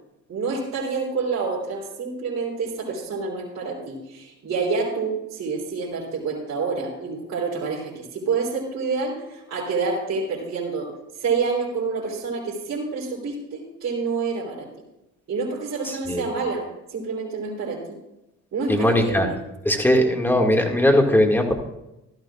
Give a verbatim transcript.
no está bien con la otra, simplemente esa persona no es para ti. Y allá tú, si decides darte cuenta ahora y buscar otra pareja que sí puede ser tu ideal, a quedarte perdiendo seis años con una persona que siempre supiste que no era para ti. Y no es porque esa persona sí. sea mala, simplemente no es para ti. No es y para Mónica, ti. es que no, mira, mira lo que venía